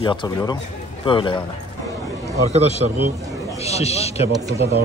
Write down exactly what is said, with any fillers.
hatırlıyorum. Böyle yani. Arkadaşlar bu şiş kebapta da